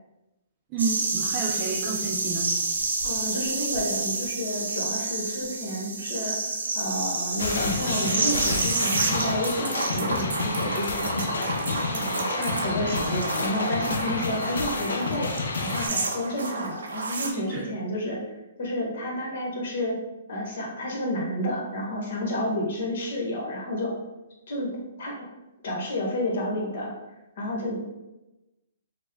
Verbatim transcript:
嗯，还有谁更神奇呢？嗯，就是那个人，就是主要是之前是呃那个在我们入职之前是在微信群里面有一个他有个时间，然后但是他们说他入职之后，他才说是他，然后入职之前就是就是他大概就是呃想他是个男的，然后想找女生室友，然后就就他找室友非得找女的，然后就